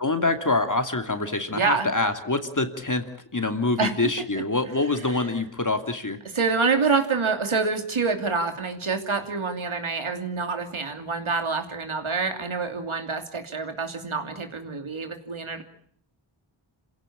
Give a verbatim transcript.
Going back to our Oscar conversation, I have Yeah. to ask, what's the tenth, you know, movie this year? What what was the one that you put off this year? So, the one I put off the mo so there's two I put off, and I just got through one the other night. I was not a fan, One Battle After Another. I know it won Best Picture, but that's just not my type of movie with Leonard